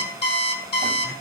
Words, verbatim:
(no speech)